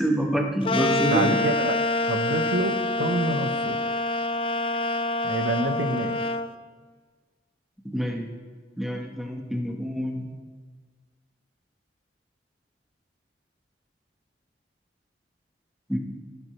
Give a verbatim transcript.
Babak velocidade habis lu tahu nggak? Ay ben de tinggal. May yani lang Pinoon.